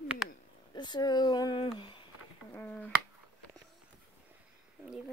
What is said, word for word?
So, um,